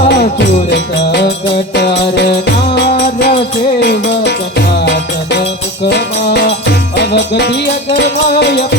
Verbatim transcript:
સુર સકટાર નાર સેવક નાથન મુખમાં અવગતિ અગમય